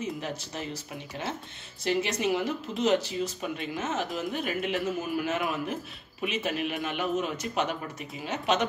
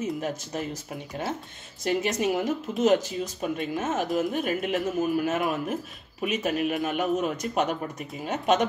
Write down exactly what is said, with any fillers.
இந்த அச்சு தான் யூஸ் பண்ணிக்கிறேன். ஸோ இன்கேஸ் நீங்கள் வந்து புது அச்சு யூஸ் பண்ணுறீங்கன்னா அது வந்து ரெண்டுலேருந்து மூணு மணி நேரம் வந்து புளி தண்ணியில் நல்லா ஊற வச்சு பதப்படுத்திக்கோங்க. பத